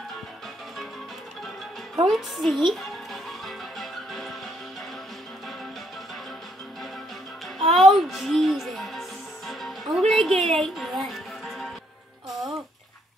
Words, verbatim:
Punkt C. Oh, Jesus. I'm gonna get eight left. Oh.